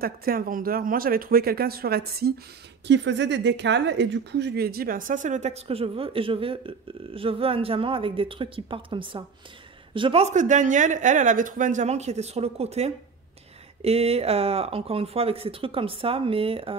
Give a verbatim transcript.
contacté un vendeur. Moi, j'avais trouvé quelqu'un sur Etsy qui faisait des décals et du coup, je lui ai dit, ben ça, c'est le texte que je veux et je veux, je veux un diamant avec des trucs qui partent comme ça. Je pense que Danielle, elle, elle avait trouvé un diamant qui était sur le côté et euh, encore une fois, avec ces trucs comme ça, mais... Euh,